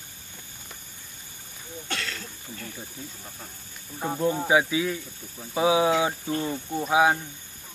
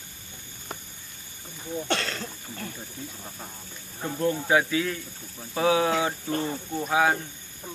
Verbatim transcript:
Gembung dadi pedukuhan